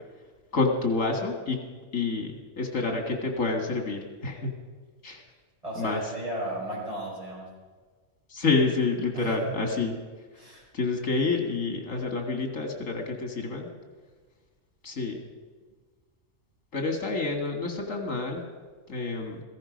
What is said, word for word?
con tu vaso y, y esperar a que te puedan servir O sea, más. sería McDonald's, digamos. Sí, sí, literal, así. Tienes que ir y hacer la filita, esperar a que te sirvan. Sí, pero está bien, no, no está tan mal. Em,